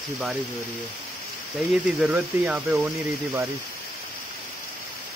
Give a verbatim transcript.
अच्छी बारिश हो रही है, चाहिए थी, ज़रूरत थी, यहाँ पे हो नहीं रही थी बारिश।